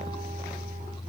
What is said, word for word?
(no speech)